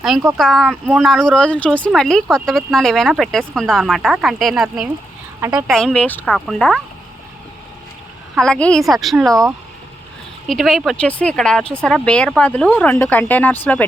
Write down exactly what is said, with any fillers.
ఇంకొక మూడు నాలుగు రోజులు చూసి మళ్ళీ కొత్త విత్తనాలు ఏవైనా పెట్టేసుకుందాం అనమాట కంటైనర్ని, అంటే టైం వేస్ట్ కాకుండా. అలాగే ఈ సెక్షన్లో ఇటువైపు వచ్చేసి ఇక్కడ చూసారా బేరపాదులు రెండు కంటైనర్స్లో